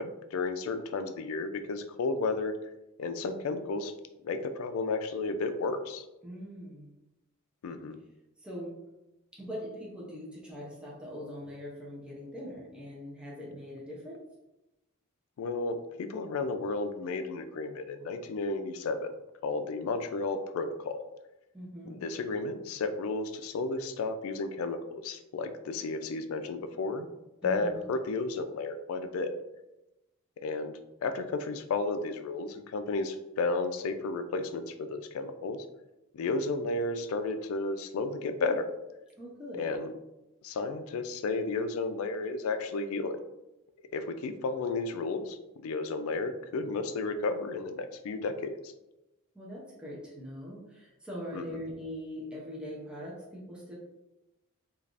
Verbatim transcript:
during certain times of the year because cold weather and some chemicals make the problem actually a bit worse. hmm Well, people around the world made an agreement in nineteen ninety-seven called the Montreal Protocol. This agreement set rules to slowly stop using chemicals, like the C F Cs mentioned before, that Mm-hmm. hurt the ozone layer quite a bit. And after countries followed these rules and companies found safer replacements for those chemicals, the ozone layer started to slowly get better. And scientists say the ozone layer is actually healing. If we keep following these rules, the ozone layer could mostly recover in the next few decades. Well, are there Mhm. any everyday products people still